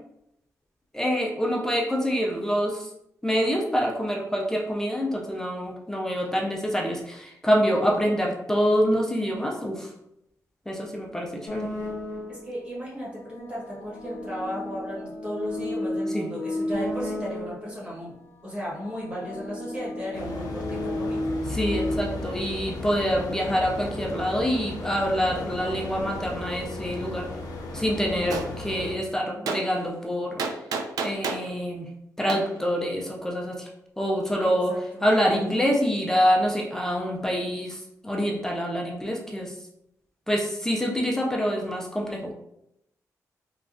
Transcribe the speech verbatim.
eh, uno puede conseguir los medios para comer cualquier comida, entonces no, no veo tan necesarios. Cambio, aprender todos los idiomas, uff, eso sí me parece chévere. Es que imagínate presentarte a cualquier trabajo hablando todos los idiomas del Sí. mundo. Eso ya de por sí te haría una persona, mu- o sea, muy valiosa en la sociedad y te daría un montón de económico. Sí, exacto. Y poder viajar a cualquier lado y hablar la lengua materna de ese lugar sin tener que estar pregando por eh, traductores o cosas así. O solo Exacto. hablar inglés y ir a, no sé, a un país oriental a hablar inglés, que es, pues sí se utiliza, pero es más complejo.